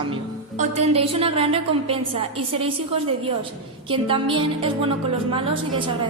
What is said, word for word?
Obtendréis una gran recompensa y seréis hijos de Dios, quien también es bueno con los malos y desagradecidos.